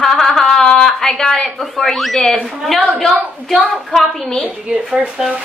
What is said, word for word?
Ha ha ha, I got it before you did. No, don't, don't copy me. Did you get it first though?